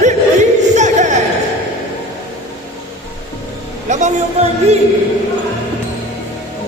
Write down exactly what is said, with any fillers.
fifteen seconds. Lamang yung thirteen.